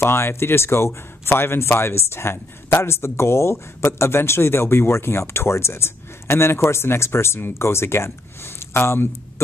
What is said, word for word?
five. They just go five and five is ten. That is the goal, but eventually they'll be working up towards it. And then, of course, the next person goes again. Um,